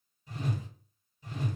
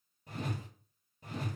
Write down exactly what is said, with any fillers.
(no speech)